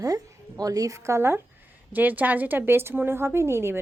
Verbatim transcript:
হ্যাঁ olive colour, যে যার যেটা বেস্ট মনে হবে নিয়ে নেবেন।